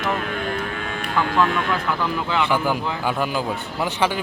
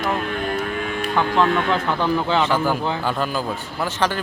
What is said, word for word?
ছাপ্পান্ন কয়, সাতান্ন কয়, আটান্ন কয়, আটান্ন বলছে, মানে ষাটের